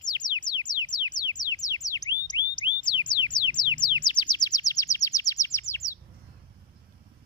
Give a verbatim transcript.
(no speech)